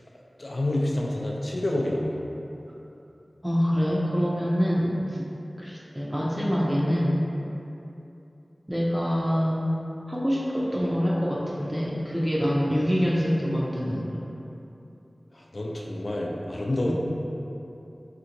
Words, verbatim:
아무리 비싼 것도 한 칠백억이라고. 아, 그래? 그러면은, 글쎄, 마지막에는 내가 하고 싶었던 걸 할 것 같은데, 그게 나는 유기견 새끼 만드는 거야. 넌 정말 아름다운